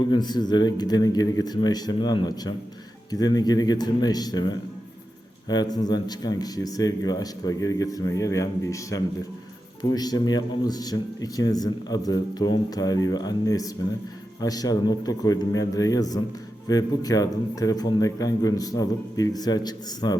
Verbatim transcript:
Bugün sizlere gideni geri getirme işlemini anlatacağım. Gideni geri getirme işlemi, hayatınızdan çıkan kişiyi sevgi ve aşkla geri getirmeye yarayan bir işlemdir. Bu işlemi yapmamız için ikinizin adı, doğum tarihi ve anne ismini aşağıda nokta koyduğum yerlere yazın ve bu kağıdın telefonun ekran görüntüsünü alıp bilgisayar çıktısını alın.